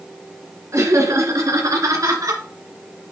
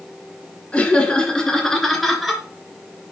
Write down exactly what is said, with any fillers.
(no speech)